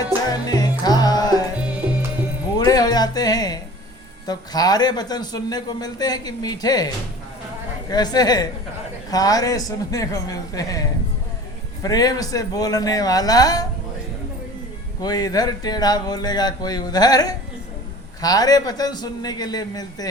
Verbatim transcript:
वचन खारे। बूढ़े हो जाते हैं तो खारे वचन सुनने को मिलते हैं कि मीठे? कैसे? खारे सुनने को मिलते हैं। प्रेम से बोलने वाला कोई इधर टेढ़ा बोलेगा, कोई उधर। खारे वचन सुनने के लिए मिलते हैं।